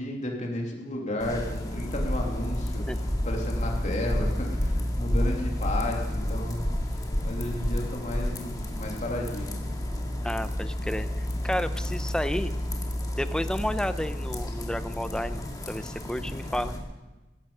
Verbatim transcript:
independente do lugar, com trinta mil anúncios aparecendo na tela, mudando de página, então, mas hoje em dia eu tô mais, mais paradinho. Ah, pode crer. Cara, eu preciso sair, depois dá uma olhada aí no, no Dragon Ball Daima, pra ver se você curte e me fala.